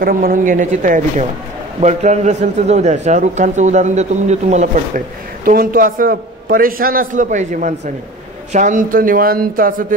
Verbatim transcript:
क्रम म्हणून घेण्याची तयारी ठेवा. बर्ट्रांड रसेलचं जाऊ द्या, शाहरुख खानचं उदाहरण देतो म्हणजे तुम्हाला पटतंय. तो म्हणतो असं परेशान असलं पाहिजे माणसाने, शांत निवांत असं ते